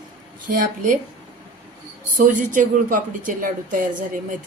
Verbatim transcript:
हे आपले सोजीचे गुळपापडीचे लाडू तयार झाले.